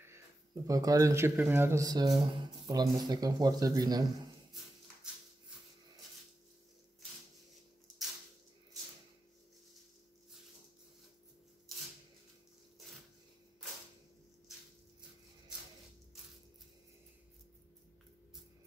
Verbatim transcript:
După care începem iară să îl amestecăm foarte bine.